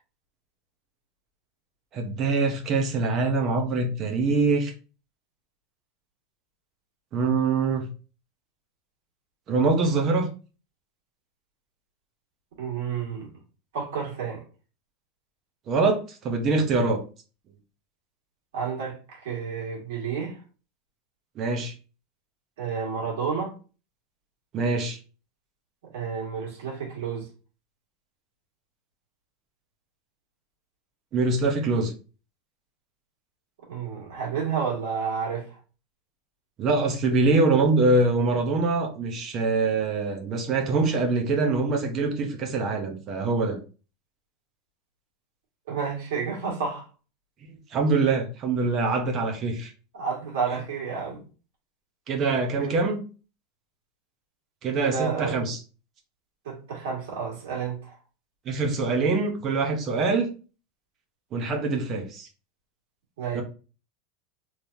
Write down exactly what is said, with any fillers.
هداف كأس العالم عبر التاريخ. مم. رونالدو الظاهرة. مم، فكر ثاني. غلط، طب اديني اختيارات. عندك آه، بيليه، ماشي. آه، مارادونا، ماشي. آه، ميروسلاف كلوز. ميروسلاف كلوزا. مم، حددها ولا عارفها؟ لا، اصل بيليه ورونالدو آه، ومارادونا مش آه، ما سمعتهمش قبل كده ان هم سجلوا كتير في كأس العالم، فهو ده. ماشي، إجابة صح. الحمد لله الحمد لله، عدت على خير. عدت على خير يا عم. كده كام كده كام؟ كده ستة كده خمسة. ستة خمسة. اه اسأل انت. آخر سؤالين، كل واحد سؤال، ونحدد الفائز. ماشي.